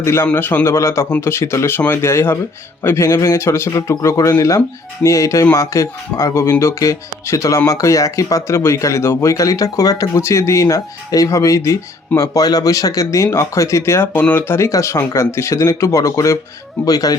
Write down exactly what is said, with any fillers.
দিলাম না সন্ধ্যাবেলা, তখন তো শীতলের সময় দেওয়াই হবে। ওই ভেঙে ভেঙে ছোটো ছোটো টুকরো করে নিলাম, নিয়ে এইটাই মাকে আর গোবিন্দকে শীতলা মাকে ওই একই পাত্রে বৈকালি দেবো। বৈকালিটা খুব একটা গুছিয়ে দিই না, এইভাবেই দিই। পয়লা বৈশাখের দিন, অক্ষয় তৃতীয়া, পনেরো তারিখ আর সংক্রান্তি, সেদিন একটু বড় করে বৈকালি